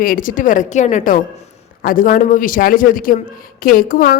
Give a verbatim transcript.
പേടിച്ചിട്ട് വിറയ്ക്കുകയാണ് കേട്ടോ. അത് കാണുമ്പോൾ വിശാൽ ചോദിക്കും, കേക്ക് വാങ്ങ